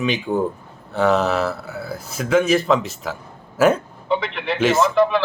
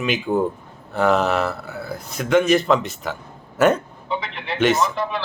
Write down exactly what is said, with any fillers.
మీకు సిద్ధం చేసి పంపిస్తాను. ప్లీజ్.